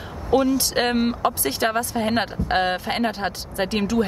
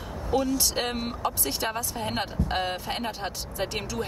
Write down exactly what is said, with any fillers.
und ähm, ob sich da was verändert, äh, verändert hat, seitdem du